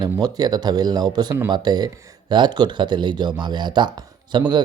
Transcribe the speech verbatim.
મોતિયા તથા વેલના ઓપરેશન માટે રાજકોટ ખાતે લઈ જવામાં આવ્યા હતા. સમગ્ર